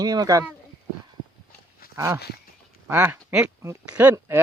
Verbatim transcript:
นี่มากันเอามามิกขึ้นเออ